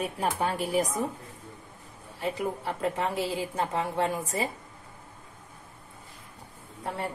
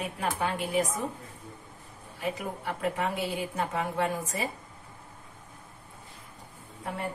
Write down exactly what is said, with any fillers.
રીતના ભાંગી લેશું એટલું આપણે ભાંગે એ રીતના ભાંગવાનું છે તમે